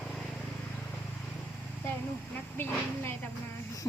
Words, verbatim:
แต่หนูนักบินในตำนาน